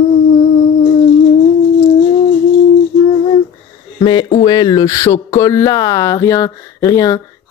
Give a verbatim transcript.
Mais où est le chocolat? Rien, rien.